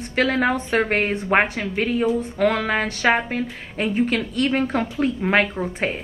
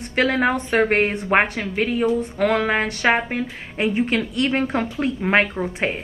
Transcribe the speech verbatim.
filling out surveys, watching videos, online shopping, and you can even complete micro tasks.